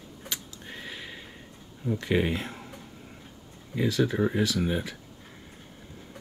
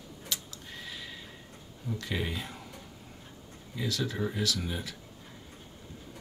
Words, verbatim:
Okay. Is it or isn't it?